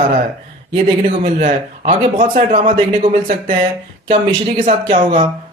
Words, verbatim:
आ रहा है, ये देखने को मिल रहा है। आगे बहुत सारे ड्रामा देखने को मिल सकते हैं। क्या मिश्री के साथ क्या होगा